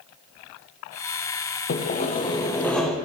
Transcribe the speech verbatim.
(no speech)